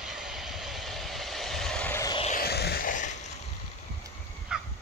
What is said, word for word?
(no speech)